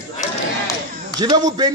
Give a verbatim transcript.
Je vais vous bénir.